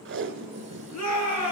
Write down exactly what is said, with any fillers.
(no speech)